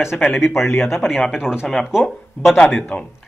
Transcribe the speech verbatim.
वैसे पहले भी पढ़ लिया था, पर यहां पे थोड़ा सा मैं आपको बता देता हूं।